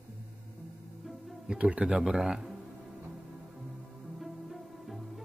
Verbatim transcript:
и только добра.